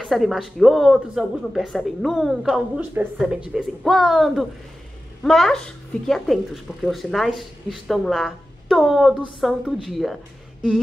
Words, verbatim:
percebem mais que outros, alguns não percebem nunca, alguns percebem de vez em quando. Mas fiquem atentos, porque os sinais estão lá todo santo dia.